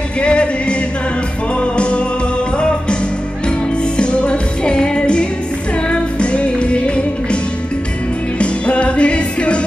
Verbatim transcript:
get enough of. So I'll tell you something. Love is good.